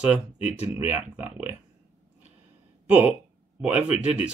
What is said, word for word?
it didn't react that way. But whatever it did, it's